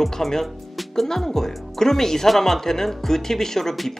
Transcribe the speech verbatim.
하면 끝나는 거예요. 그러면 이 사람한테는 그 티비쇼를 비판